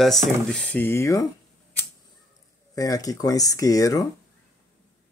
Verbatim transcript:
Pedacinho de fio. Venho aqui com isqueiro.